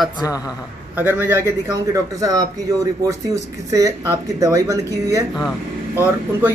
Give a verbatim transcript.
से। हाँ हाँ हाँ। अगर मैं जाके दिखाऊं कि डॉक्टर साहब आपकी जो रिपोर्ट थी उससे आपकी दवाई बंद की हुई है, हाँ, और उनको